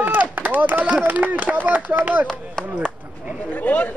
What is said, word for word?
बहुत आला नबी, शाबाश शाबाश।